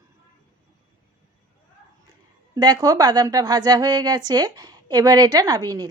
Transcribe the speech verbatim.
দেখো বাদামটা ভাজা হয়ে গেছে, এবার এটা নামিয়ে নিলাম।